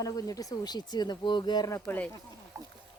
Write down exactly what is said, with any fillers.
കുഞ്ഞിട്ട് സൂക്ഷിച്ചു പോകുകയായിരുന്നപ്പോളേ